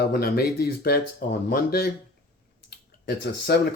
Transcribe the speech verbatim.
When I made these bets on Monday, it's a seven